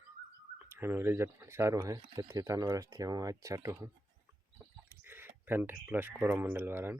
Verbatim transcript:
આનું રિઝલ્ટ પણ સારું છે. જેથી ત્રણ વર્ષથી હું આ જ છાંટું છું પેન્ટેક પ્લસ કોરોમંડલ વાળાનું.